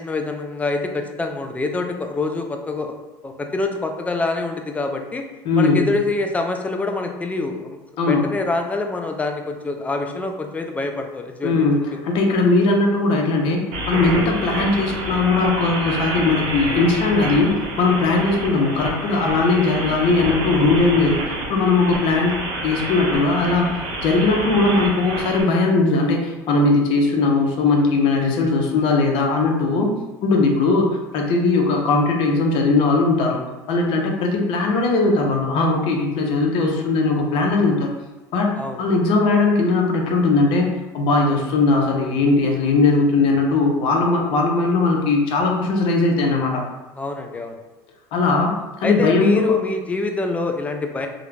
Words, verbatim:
విధంగా అయితే ఖచ్చితంగా ఉండదు. ఏదోటి కొ రోజు కొత్తగా ప్రతిరోజు కొత్తగాలానే ఉండిద్ది కాబట్టి, మనకి హ్మ్. ఎదురయ్యే సమస్యలు గూడా మనకు తెలియవు. అవును. వెంటనే రాంగానే మనం దాన్ని కొంచెం ఆ విషయంలో కొంచెం అయితే భయపడతాం నిజమే మీరు హ్మ్. చెప్పింది. అంటే ఇక్కడ మీరన్నట్టు గూడా ఎట్లంటే, మనం ఎంత ప్లాన్ చేసుకున్నా గూడా ఒక్కొక్కసారి మనకి ఇన్‌స్టాంట్ అది మనం ప్లాన్ చేసుకుంటాము. కరెక్ట్‌గా అలానే జరగాలి అన్నట్టు రూల్ ఏం లేదు. ఇప్పుడు మనం ఒక ప్లాన్ చేసుకున్నట్టుగా అలా జరిగినప్పుడు గూడా మనకు ఒక్కొక్కసారి భయం అంటే మనం ఇది చేస్తున్నాము. సో, మనకి మన రిజల్ట్స్ వస్తుందా లేదా అన్నట్టు ఉంటుంది. ఇప్పుడు ప్రతిదీ ఒక కాంపిటేటివ్ ఎగ్జామ్ చదివిన వాళ్ళు ఉంటారు. వాళ్ళెట్లంటే ప్రతి ప్లాన్‌లోనే చదువుతారు వాళ్ళు. ఆ! ఓకే. ఇట్లా చదివితే వస్తుందని ఒక ప్లాన్‌లో చదువుతారు. బట్ అవును. వాళ్ళు ఎగ్జామ్ రాయడానికెళ్ళినప్పుడు ఎట్లుంటుందంటే అబ్బా! ఇదొస్తుందా? అసలు ఏంటి? అసలు ఏం జరుగుతుంది? అన్నట్టు వాళ్ళ మ వాళ్ళ మైండ్‌లో వాళ్ళకి చాలా క్వెషన్స్ రైజ్ అయితాయన్నమాట. అవునండి. అవును. అలా కానీ అయితే భయం మీరు మీ జీవితంలో ఇలాంటి భయ